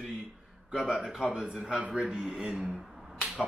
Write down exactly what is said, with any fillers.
grab out the covers and have ready in